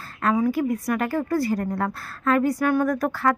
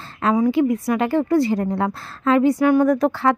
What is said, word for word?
এমনকি বিছনাটাকেও একটু ঝেড়ে নিলাম। আর বিছনার মধ্যে তো খাট